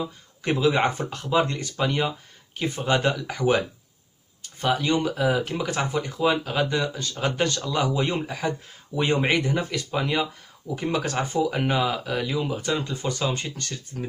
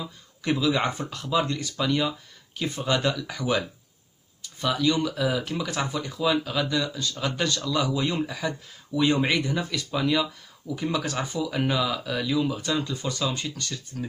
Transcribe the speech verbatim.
وكيبغيو يعرفوا الاخبار ديال اسبانيا كيف غادا الاحوال. فاليوم كما كتعرفوا الاخوان غدا غدا ان شاء الله هو يوم الاحد، هو يوم عيد هنا في اسبانيا. وكما كتعرفوا ان اليوم اغتنمت الفرصه ومشيت نشرت